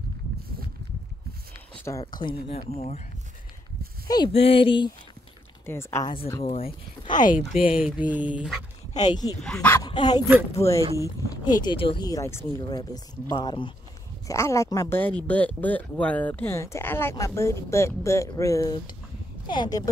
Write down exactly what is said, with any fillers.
Start cleaning up more. Hey, buddy. There's Ozzy boy. Hi, baby. Hey, he, he, hey, good buddy. Hey, Jojo, he likes me to rub his bottom. So I like my buddy butt butt rubbed, huh? So I like my buddy butt butt rubbed. Yeah, the